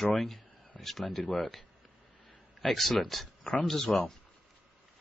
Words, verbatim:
drawing. Very splendid work. Excellent. Crumbs as well.